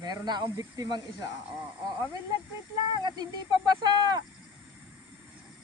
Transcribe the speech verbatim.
Meron na akong biktimang isa. Oo, oh, oh, wait lang, wait lang. At hindi pa basa.